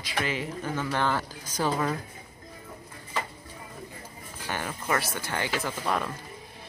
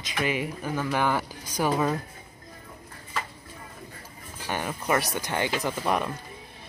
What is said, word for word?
tree in the matte silver. And of course the tag is at the bottom.